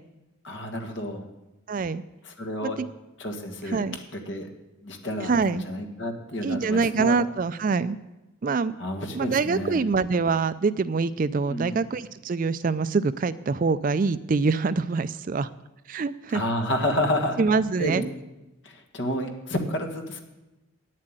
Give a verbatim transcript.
ああ、なるほど。はい。ま、それをで挑戦するはい。きっかけにしたらいいんじはい。ゃないかなっていうよういいんじゃないなアドバイスをかなと、はい。まあ、ああ、面白ま、いです大学院ね。までは出てもいいけど、大うん。学院卒業したら、ま、すぐ帰った方がいいっていうアドバイスはしああ。ますね。え、じゃ、もう、いそこからずっとす